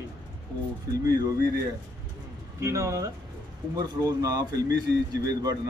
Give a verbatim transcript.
ਉਹ ਫਿਲਮੀ ਹੀਰੋ ਵੀ ਰਿਹਾ। ਕੀ ਨਾਮ ਉਹਨਾਂ ਦਾ? ਉਮਰ ਫਰੋਜ਼ ਨਾਮ, ਫਿਲਮੀ ਸੀ, ਜਵੇਦ ਬੱਟ।